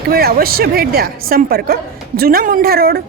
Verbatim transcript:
एक वेळ अवश्य भेट द्या. संपर्क जुना मोंढा रोड,